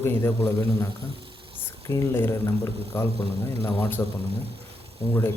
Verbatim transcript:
இதே போல் வேணும்னாக்கா ஸ்க்ரீனில் இருக்கிற நம்பருக்கு கால் பண்ணுங்கள், இல்லை வாட்ஸ்அப் பண்ணுங்கள். உங்களுடைய